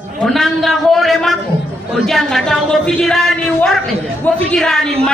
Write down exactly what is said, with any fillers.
onanga hore mako ojanga tawo fikirani worbe wo fikirani